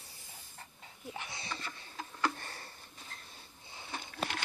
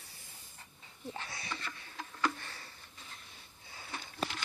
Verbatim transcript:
Yeah.